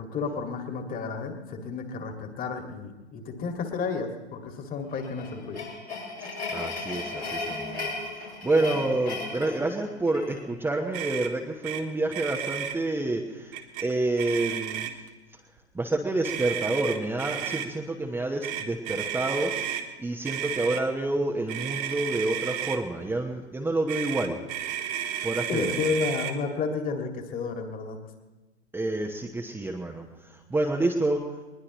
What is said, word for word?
cultura, por más que no te agrade, se tiene que respetar y, y te tienes que hacer a ellas, porque eso es un país que no es el tuyo. Así es, así es. Bueno, gra- gracias por escucharme, de verdad que fue un viaje bastante, eh, bastante despertador, me ha, siento que me ha des- despertado y siento que ahora veo el mundo de otra forma, ya, ya no lo veo igual, podrás creer. Fue una, una plática enriquecedora, en verdad. Eh, sí que sí, hermano. Bueno, listo.